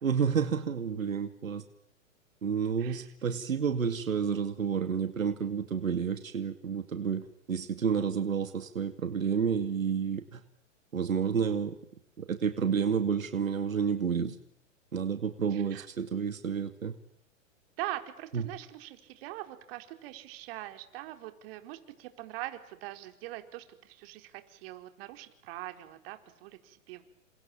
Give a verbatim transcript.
Блин, класс. Ну, спасибо большое за разговор. Мне прям как будто бы легче. Я как будто бы действительно разобрался в своей проблеме, и, возможно, этой проблемы больше у меня уже не будет. Надо попробовать все твои советы. Да, ты просто, знаешь, слушай себя, вот ка что ты ощущаешь, да, вот, э, может быть, тебе понравится даже сделать то, что ты всю жизнь хотел, вот нарушить правила, да, позволить себе